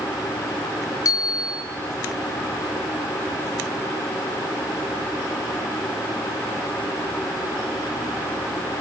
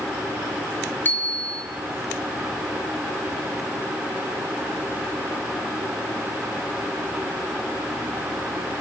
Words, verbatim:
(no speech)